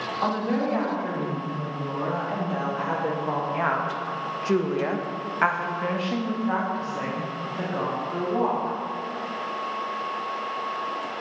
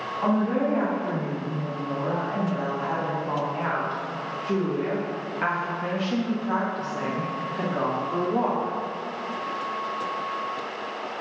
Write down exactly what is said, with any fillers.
On the very afternoon when Laura and Joe had been falling out, Julia, after finishing the practicing, had gone for a walk.